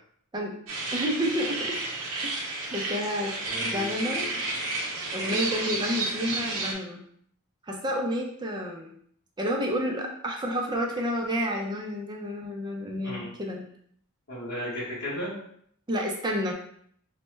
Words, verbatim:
Được ra veramente أغنية اللي بيغني فيها يعني حاساها أغنية اللي هو بيقول أحفر حفرة وأدفن أنا وجاعي إمم. كده. ده ج كده؟ لأ استنى.